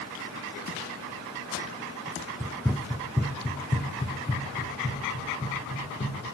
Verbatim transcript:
(no speech)